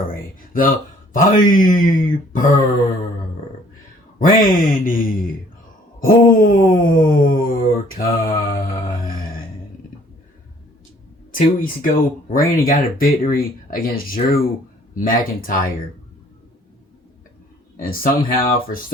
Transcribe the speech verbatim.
the Viper, Randy Orton. Two weeks ago, Randy got a victory against Drew McIntyre. And somehow, for